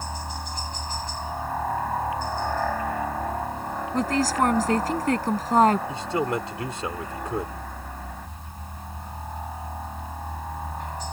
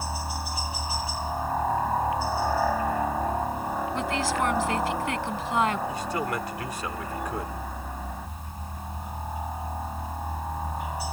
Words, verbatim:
With these forms, they think they comply. You still meant to do so if you could.